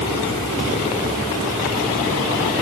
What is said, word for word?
(no speech)